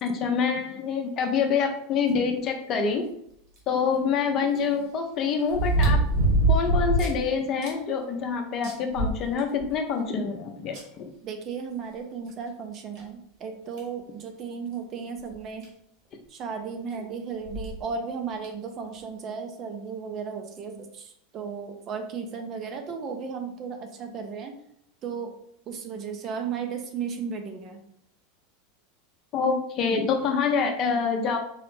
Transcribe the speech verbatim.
अच्छा, मैंने अभी-अभी अपनी डेट चेक करी, तो मैं वन जून को फ्री हूँ, बट आप कौन-कौन से डेज़ हैं जो जहाँ पे आपके फंक्शन है और कितने फंक्शन हैं आपके? देखिए, हमारे तीन चार फंक्शन हैं। एक तो जो तीन होते हैं सब में शादी, मेहंदी, हल्दी, और भी हमारे एक दो फंक्शंस हैं, सर्दी वगैरह होती है कुछ, तो और कीर्तन वगैरह, तो वो भी हम थोड़ा अच्छा कर रहे हैं, तो उस वजह से। और हमारी डेस्टिनेशन वेडिंग है। ओके, तो कहाँ जा अ, जाओ